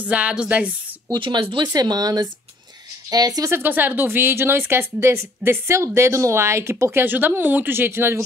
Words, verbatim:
usados das últimas duas semanas. É, se vocês gostaram do vídeo, não esquece de descer o dedo no like, porque ajuda muito, gente, na divulgação.